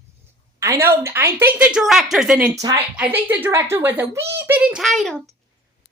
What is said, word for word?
I know, I think the director's an entitled, I think the director was a wee bit entitled.